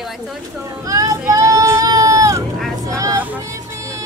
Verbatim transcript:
Cocok.